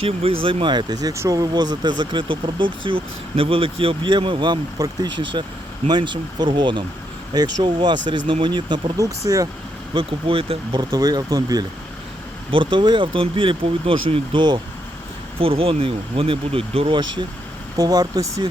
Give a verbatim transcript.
Чим ви займаєтесь? Якщо ви возите закриту продукцію, невеликі об'єми, вам практичніше меншим фургоном. А якщо у вас різноманітна продукція, ви купуєте бортовий автомобіль. Бортові автомобілі по відношенню до фургонів, вони будуть дорожчі по вартості,